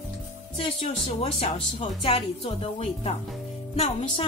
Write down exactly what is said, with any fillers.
这就是我小时候家里做的味道。那我们上